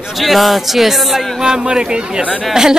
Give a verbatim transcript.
ल चेस ल